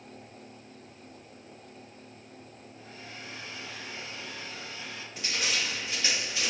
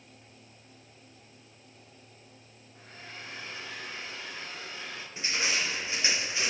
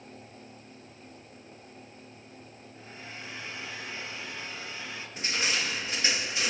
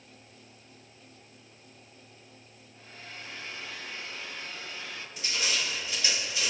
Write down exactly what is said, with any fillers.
(no speech)